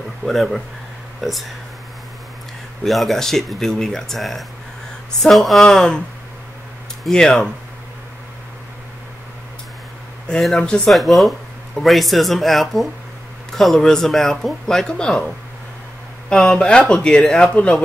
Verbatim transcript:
whatever. Cause we all got shit to do. We ain't got time. So um, yeah. And I'm just like, well, racism, Apple, colorism, Apple. Like, come on. Um, but Apple get it. Apple know.